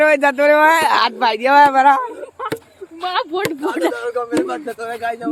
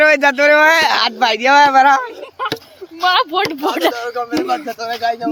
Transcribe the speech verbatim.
જતો રે હાથ ભાઈ દેવા બરાબર માં ફોટ ફોટ